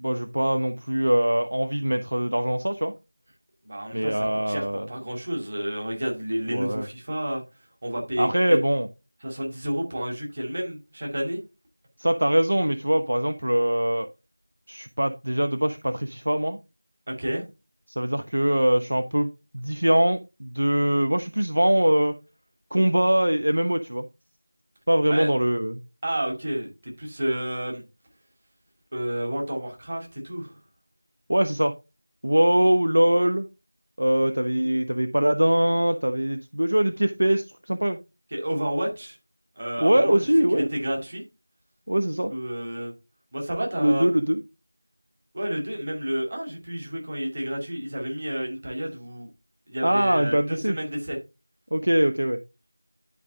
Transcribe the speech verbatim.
Bah, j'ai pas non plus, heu, envie de mettre, heu, d'argent dans ça, tu vois? Bah, en même Mais temps, ça coûte cher pour heu, pas grand-chose. Heu, regarde les les nouveaux ouais. FIFA, on va payer Après peut-être bon, soixante-dix euros pour un jeu qui est le même chaque année. ça tu raison, mais tu vois, par exemple, heu, je suis pas déjà de base, je suis pas très FIFA moi. OK. Ça veut dire que, heu, je suis un peu différent de moi je suis plus vraiment, heu, combat et M M O, tu vois? Pas vraiment Bah, dans le ah OK, t'es plus euh, euh, World of Warcraft et tout. ouais, c'est ça. WoW, LOL, heu, tu avais Paladin, tu avais des trucs de des petits F P S, des trucs sympas. OK, Overwatch. Euh, à un Ouais, moment, je aussi, sais qu'il ouais. était gratuit. Ouais, c'est Du ça. coup, euh, bon, ça va, Le deux t'as. le deux Ouais, le deux même le un j'ai pu y jouer quand il était gratuit. Ils avaient mis euh, une période où il y avait Ah, une euh, période deux d'essai. semaines d'essai. OK, OK, ouais.